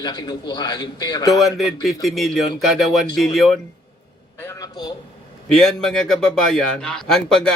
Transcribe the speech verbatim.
nila kinukuha yung pera. two hundred fifty million kada one billion. Kaya nga po, yan mga kababayan, ang pag